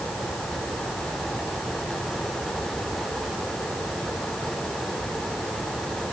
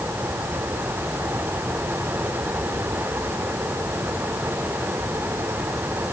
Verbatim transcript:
(no speech)